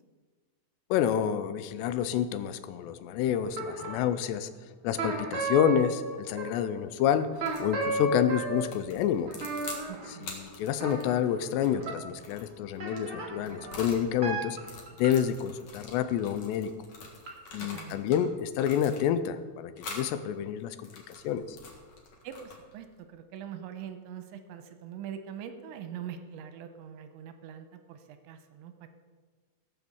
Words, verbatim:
Bueno, vigilar los síntomas como los mareos, las náuseas, las palpitaciones, el sangrado inusual o incluso cambios bruscos de ánimo. Si llegas a notar algo extraño tras mezclar estos remedios naturales con medicamentos, debes de consultar rápido a un médico y también estar bien atenta para que ayudes a prevenir las complicaciones. Sí, por supuesto, creo que lo mejor es entonces cuando se toma un medicamento es no mezclarlo con alguna planta por si acaso, ¿no? Pa-